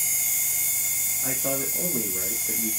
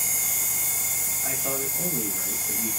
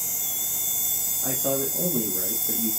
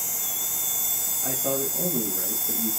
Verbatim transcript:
I thought it only right that you